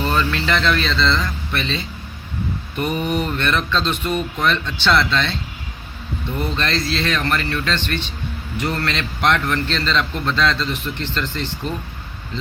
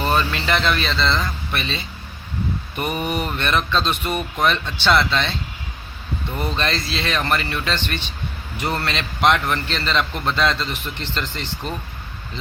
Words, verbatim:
और मिंडा का भी आता था पहले। तो वेरॉक का दोस्तों कॉयल अच्छा आता है। तो गाइज ये है हमारी न्यूटन स्विच जो मैंने पार्ट वन के अंदर आपको बताया था दोस्तों किस तरह से इसको